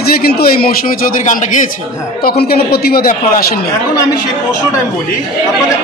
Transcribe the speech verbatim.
যে কিন্তু এই মৌসুমী চৌধুরী গানটা গেয়েছে, তখন কেন প্রতিবাদে আপনারা আসেননি? এখন আমি সেই প্রশ্নটাই বলি, আপনাদের